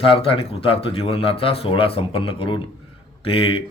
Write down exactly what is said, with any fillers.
कृतार्थ आणि कृतार्थ जीवनाचा सोहळा संपन्न करून ते